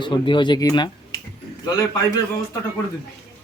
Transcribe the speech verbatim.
সর্দি হয়েছে কি না জলের পাইপের ব্যবস্থাটা করে দিন।